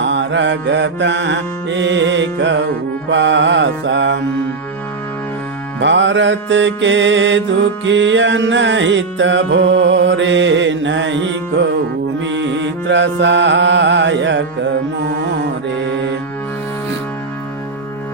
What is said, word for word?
मारगता एक उपासम भारत के दुखियन हित भोरे नहीं को मित्र सहायक मोरे।